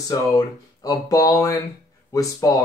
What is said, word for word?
episode of Ballin' with Spalding.